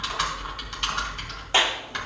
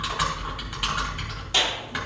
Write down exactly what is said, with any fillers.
(no speech)